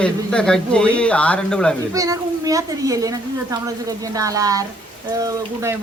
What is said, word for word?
எந்த கட்சி ஆரண்டு விளங்குது. இப்ப எனக்கு உண்மையா தெரியல, எனக்கு தமிழக கட்சி என்றால்